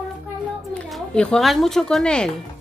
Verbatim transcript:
¿Y juegas mucho con él?